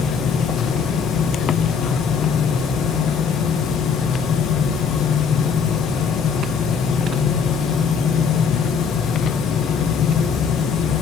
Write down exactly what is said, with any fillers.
(no speech)